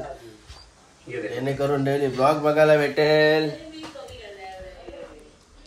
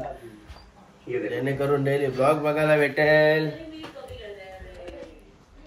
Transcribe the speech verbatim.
जेणेकरून daily blog बघायला भेटेल.